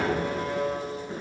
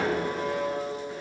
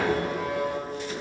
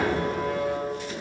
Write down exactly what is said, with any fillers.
(no speech)